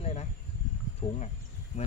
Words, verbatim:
เลยนะถุงอ่ะเหมือน